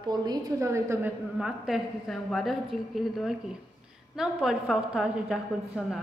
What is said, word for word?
políticos, aleitamento materno, que é um vários artigos que eles dão aqui. Não pode faltar, gente, ar-condicionado.